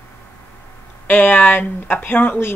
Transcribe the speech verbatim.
and apparently